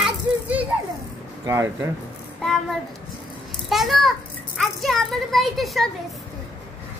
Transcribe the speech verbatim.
কার এটা? আমার কেন আজকে আমার বাড়িতে সব এসেছে।